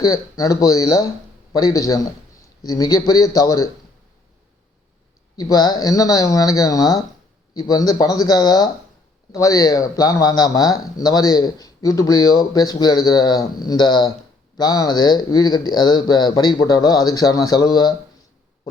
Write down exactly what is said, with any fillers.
நடுப்பகுதியில் படிக்கட்டு வச்சுருக்காங்க. இது மிகப்பெரிய தவறு. இப்போ என்னென்ன இவங்க நினைக்கிறாங்கன்னா, இப்போ வந்து பணத்துக்காக இந்த மாதிரி பிளான் வாங்காமல் இந்த மாதிரி யூடியூப்லேயோ ஃபேஸ்புக்லேயோ எடுக்கிற இந்த பிளானானது வீடு கட்டி, அதாவது இப்போ படிக்கட்டு போட்டாலோ அதுக்கு சார்ந்த செலவு